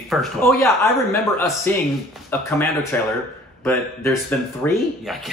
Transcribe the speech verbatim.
First one. Oh yeah, I remember us seeing a Commando trailer, but there's been three? Yeah,